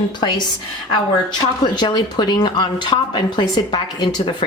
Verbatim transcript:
place our chocolate jelly pudding on top and place it back into the fridge.